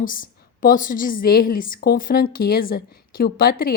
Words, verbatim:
Posso dizer-lhes com franqueza que o patriarca